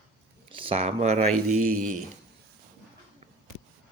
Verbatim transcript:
สามอะไรดี